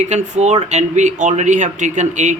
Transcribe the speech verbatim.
taken four and we already have taken eight.